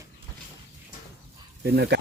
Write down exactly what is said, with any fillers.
เป็นอากาศ